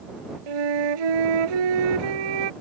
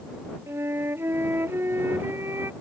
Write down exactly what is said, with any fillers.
(no speech)